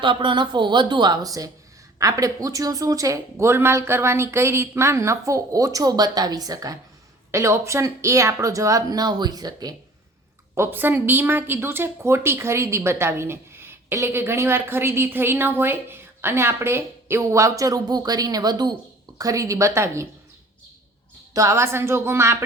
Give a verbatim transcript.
તો આપણો નફો વધુ આવશે. આપણે પૂછ્યું શું છે, ગોલમાલ કરવાની કઈ રીતમાં નફો ઓછો બતાવી શકાય, એટલે ઓપ્શન એ આપણો જવાબ ન હોઈ શકે. ઓપ્શન બીમાં કીધું છે ખોટી ખરીદી બતાવીને, એટલે કે ઘણીવાર ખરીદી થઈ ન હોય અને આપણે એવું વાઉચર ઊભું કરીને વધુ ખરીદી બતાવીએ, તો આવા સંજોગોમાં આપણે